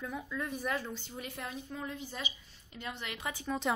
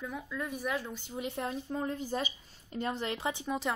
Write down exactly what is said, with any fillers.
simplement le visage. Donc si vous voulez faire uniquement le visage, eh bien vous avez pratiquement terminé.